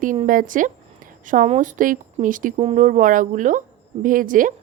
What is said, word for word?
তিন ব্যাচে সমস্ত এই মিষ্টি কুমড়োর বড়াগুলো ভেজে